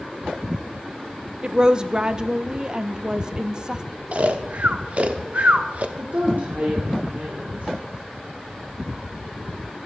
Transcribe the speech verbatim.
It rose gradually and was incessant. Don't tie it in hands.